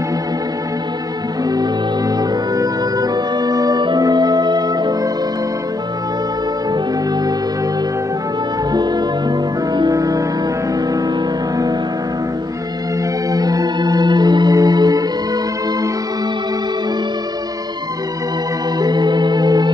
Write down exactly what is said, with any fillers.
(no speech)